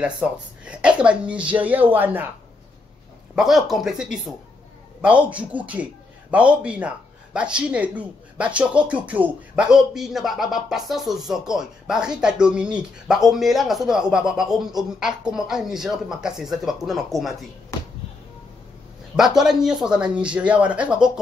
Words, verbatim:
la sorte. Est-ce que ba Nigeria wana ba ko complexé biso ba o jukuke ba obina ba chinedu ba choko kyokyo ba obina ba ba passance aux zokoy ba Rita Dominique ba omelanga so ba ba ba comment un Nigeria peut makase ezate ba kuna na commenter ba tola nyeso za na Nigeria wana est-ce ba